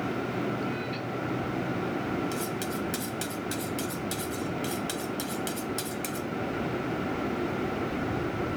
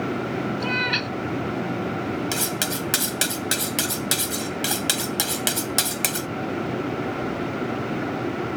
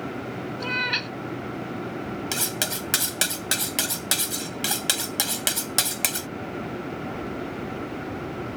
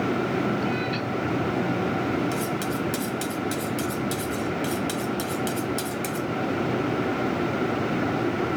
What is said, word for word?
(no speech)